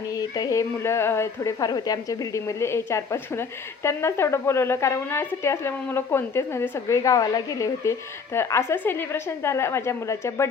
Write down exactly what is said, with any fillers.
आणि तर हे मुलं थोडेफार होते आमच्या बिल्डिंगमधले हे चार पाच मुलं, त्यांनाच तेवढं बोलवलं कारण उन्हाळ्यात सुट्टी असल्यामुळे मुलं कोणतेच नव्हते, सगळे गावाला गेले होते. तर असं सेलिब्रेशन झालं माझ्या मुलाच्या बर्थडे.